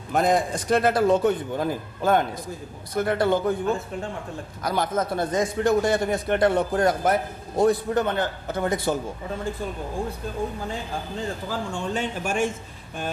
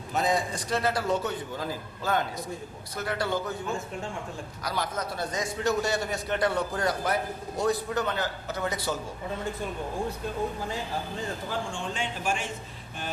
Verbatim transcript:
মানে স্কেলেটারটা লক হয়ে যাব রানি ওলা রানি স্কেলেটারটা লক হয়ে যাব স্কেলেটার মারতে লাগতো আর মারতে লাগতো না যে স্পিডে উঠে তুমি স্কেলেটার লক করে রাখবা ওই স্পিডও মানে অটোমেটিক চলবো অটোমেটিক চলবো ওই ওই মানে আপনি যতবার মনে হলেন এভারেজ